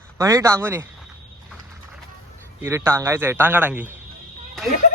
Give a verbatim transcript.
पण हे टांगून ये इकडे टांगायचं आहे टांगा टांगी